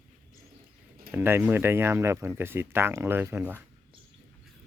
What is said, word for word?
เพิ่นได้มื้อได้ยามแล้วเพิ่นก็สิตั้งเลยเพิ่นว่า